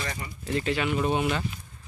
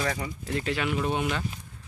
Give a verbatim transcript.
এখন এদিকটা চান করবো আমরা।